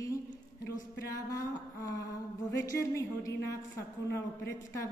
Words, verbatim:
rozprával a vo večerných hodinách sa konalo predstavenie